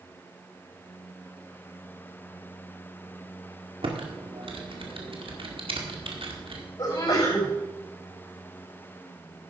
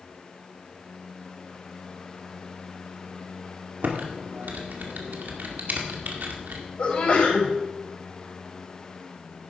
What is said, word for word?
(no speech)